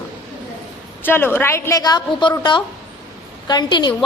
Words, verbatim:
चलो right leg आप, ऊपर उठाओ, कंटिन्यू।